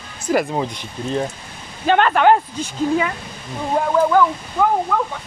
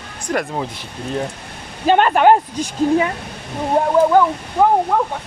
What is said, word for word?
Si lazima ujishikilie. Nyamaza wewe, sijishikilie. Wewe wewe wewe wewe